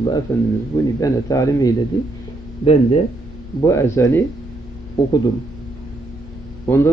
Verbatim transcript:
Efendimiz bunu bana talim eyledi. Ben de bu ezanı okudum. Ondan